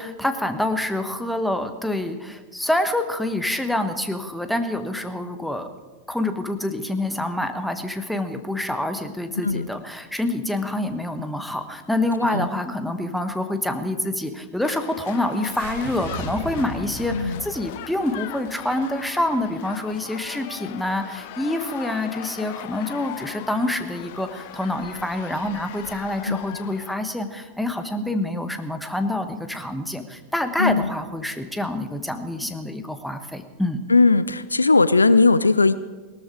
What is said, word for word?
他反倒是喝了对，虽然说可以适量地去喝，但是有的时候如果控制不住自己天天想买的话，其实费用也不少，而且对自己的身体健康也没有那么好。那另外的话，可能比方说会奖励自己，有的时候头脑一发热，可能会买一些自己并不会穿得上的，比方说一些饰品呐、衣服呀这些，可能就只是当时的一个头脑一发热，然后拿回家来之后就会发现，哎，好像并没有什么穿到的一个场景，大概的话会是这样的一个奖励性的一个花费，嗯。嗯，其实我觉得你有这个